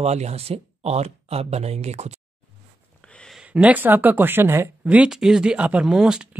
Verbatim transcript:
सवाल यहाँ से और आप बनाएंगे खुद। नेक्स्ट आपका क्वेश्चन है, which is the upper most